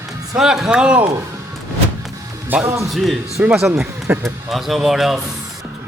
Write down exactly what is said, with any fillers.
사카오. 맞지? 술 마셨네. 마셔버렸어.